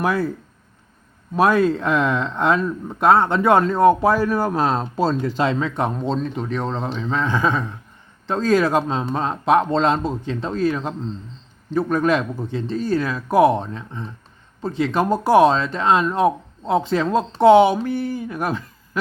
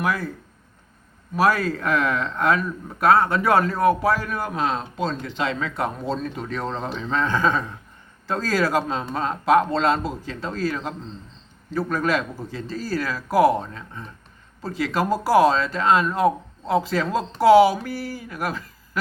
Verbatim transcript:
ไม่ไม่เอ่ออันกะกันย้อนนี่ออกไปนะครับมาเปิ้นจะใส่ไม้กางบนนี่ตัวเดียวแล้วครับเห็นไหมเต้าอี้นะครับมามาปะโบราณพวกเขียนเต้าอี้นะครับยุคแรกๆพวกเขียนเต้าอี้เนี่ยก่อเนี่ยพวกเขียนคำว่าก่อแต่อ่านออกออกเสียงว่าก่อมีนะครับ